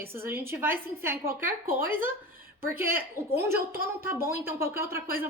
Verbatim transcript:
A gente vai se enfiar em qualquer coisa, porque onde eu tô não tá bom, então qualquer outra coisa